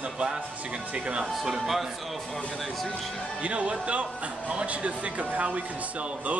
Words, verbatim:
The glasses, you're going to take them out and put them in there. Parts of organization. You know what though? I want you to think of how we can sell those.